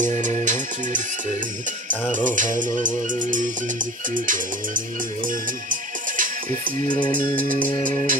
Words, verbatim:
I don't want you to stay. I don't have no other reasons if you're going away. If you don't need me, I don't